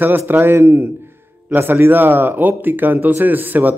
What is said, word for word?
traen la salida óptica, entonces se va